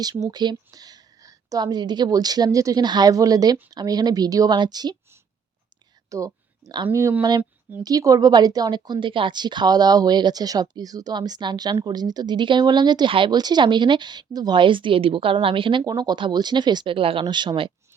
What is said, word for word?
মুখে। তো আমি দিদিকে বলছিলাম যে তুই এখানে হাই বলে দে, আমি এখানে ভিডিও বানাচ্ছি। তো আমি মানে কী করবো, বাড়িতে অনেকক্ষণ থেকে আছি, খাওয়া দাওয়া হয়ে গেছে সব কিছু, তো আমি স্নান টান করিনি। তো দিদিকে আমি বললাম যে তুই হাই বলছিস, আমি এখানে কিন্তু ভয়েস দিয়ে দিব, কারণ আমি এখানে কোনো কথা বলছি না ফেস প্যাক লাগানোর সময়।